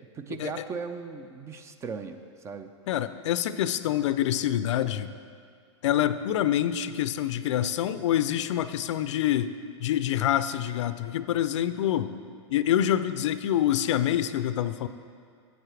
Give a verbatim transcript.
Porque gato é um bicho estranho, sabe? Cara, essa questão da agressividade, ela é puramente questão de criação ou existe uma questão de, de, de raça de gato? Porque, por exemplo, eu eu já ouvi dizer que o siamês, que é o que eu estava falando,